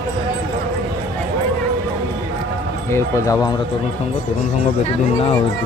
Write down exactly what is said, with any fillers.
এরপর যাবো আমরা তরুণ সংঘ। তরুণ সংঘ বেশি দূর না, ওই